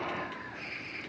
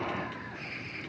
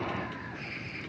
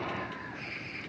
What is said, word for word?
(no speech)